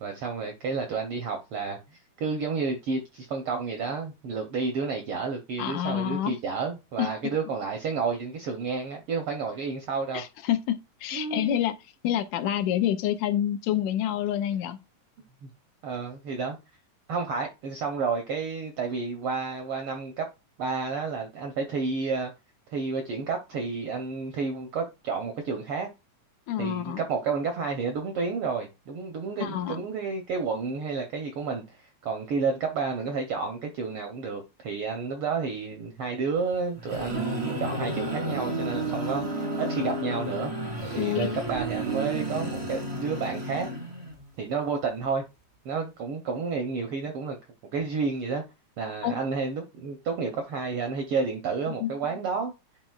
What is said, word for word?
và xong rồi cái là tụi anh đi học là cứ giống như chia, chia phân công vậy đó, lượt đi đứa này chở, lượt kia đứa sau đứa kia chở, và cái đứa còn lại sẽ ngồi trên cái sườn ngang á, chứ không phải ngồi cái yên sau đâu. Ê, thế là thế là cả ba đứa đều chơi thân chung với nhau luôn anh nhỉ? Ờ thì đó, không phải xong rồi cái tại vì qua qua năm cấp ba đó là anh phải thi ờ, thi qua chuyển cấp, thì anh thi có chọn một cái trường khác, Ờ, thì cấp một cấp bên cấp hai thì nó đúng tuyến rồi, đúng đúng cái ờ, đúng cái cái quận hay là cái gì của mình, còn khi lên cấp ba mình có thể chọn cái trường nào cũng được, thì anh lúc đó thì hai đứa tụi anh chọn hai trường khác nhau cho nên không có ít khi gặp nhau nữa, thì lên cấp ba thì anh mới có một cái đứa bạn khác, thì nó vô tình thôi, nó cũng cũng nhiều, nhiều khi nó cũng là một cái duyên vậy đó, là Ơ, anh hay lúc tốt nghiệp cấp hai thì anh hay chơi điện tử ở một cái quán đó,